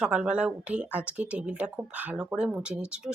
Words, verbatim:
সকালবেলা উঠেই আজকে টেবিলটা খুব ভালো করে মুছে নিচ্ছি।